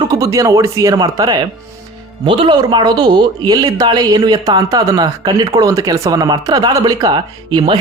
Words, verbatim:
ಚುರುಕು ಬುದ್ಧಿಯನ್ನು ಓಡಿಸಿ ಏನು ಮಾಡ್ತಾರೆ, ಮೊದಲು ಅವ್ರು ಮಾಡೋದು ಎಲ್ಲಿದ್ದಾಳೆ ಏನು ಎತ್ತ ಅಂತ ಅದನ್ನು ಕಂಡಿಟ್ಕೊಳ್ಳುವಂಥ ಕೆಲಸವನ್ನು ಮಾಡ್ತಾರೆ. ಅದಾದ ಬಳಿಕ ಈ